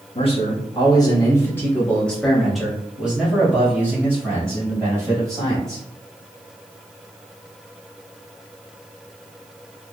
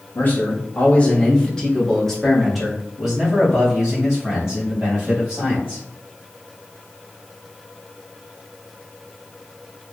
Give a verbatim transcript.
Mercer, always an indefatigable experimenter, was never above using his friends in the benefit of science.